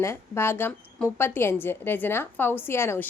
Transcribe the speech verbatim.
ഭാഗം മുപ്പത്തിയഞ്ച്. രചന ഫൗസിയ നൗഷാദ്.